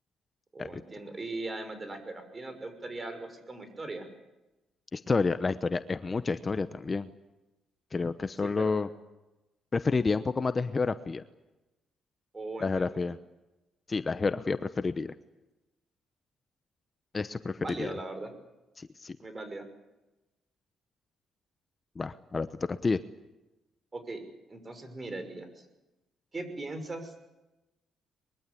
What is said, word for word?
Oh, entiendo. Y además de la geografía, ¿no te gustaría algo así como historia? Historia, la historia es mucha historia también. Creo que Sí, pero... solo preferiría un poco más de geografía. Oh, La entiendo. geografía. Sí, la geografía preferiría. Eso Válido, preferiría. la verdad. Sí, sí. Muy válido. Va, ahora te toca a ti. Ok, entonces mira, Elías. ¿Qué piensas